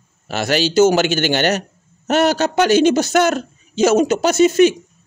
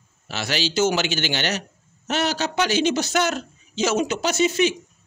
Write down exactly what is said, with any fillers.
Ha, saya itu mari kita dengar ya. Ha, kapal ini besar. Ya, untuk Pasifik.